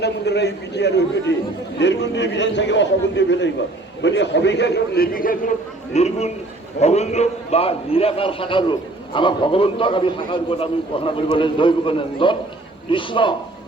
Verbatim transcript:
निर्गुण विधान संख्या सगुण দিয়ে ফেলাইব মানে হবিখা রূপ নির্বিখা রূপ নির্গুণ ভগন রূপ বা নিরাকার সাকার রূপ আমার ভগবন্তক আমি সাকার রূপত আমি ঘোষণা কৰিবলৈ দৈবিক নন্দন কৃষ্ণ